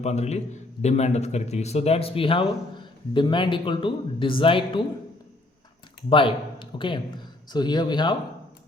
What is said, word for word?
ಅಂದ್ರೆ ಡಿಮ್ಯಾಂಡ್ ಅಂತ ಕರಿತೀವಿ. So that's we have demand equal to desire to by. Okay, so here we have